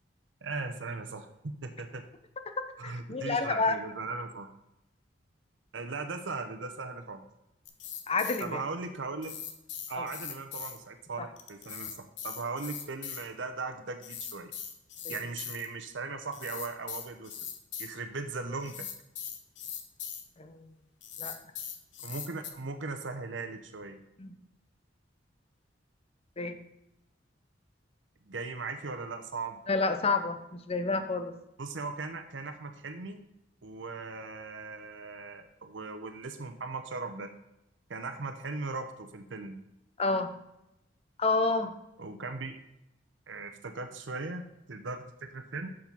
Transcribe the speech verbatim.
اه سلام صح. مين اللي دي مش قالها محتاجة بقى؟ سلام صح. لا ده سهل، ده سهل خالص. عادل طب امام. هقول لك هقول لك اه اه عادل امام طبعا وسعيد صالح صح. في سلام صح. طب هقول لك فيلم ده ده ده جديد شويه. يعني ايه؟ مش مش سلام يا صاحبي او او ابيض واسود، يخرب بيت زلمتك. آه، لا. ممكن ممكن اسهلها لك شويه. ايه؟ جاي معاكي ولا لا صعب؟ لا لا، صعبة مش جايباها خالص. بصي هو كان كان احمد حلمي و... و... واللي اسمه محمد شرف ده. كان احمد حلمي رابطه في الفيلم. اه اه وكان بي آه، افتكرت شويه، تقدر تفتكر الفيلم؟